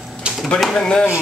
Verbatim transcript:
But even then,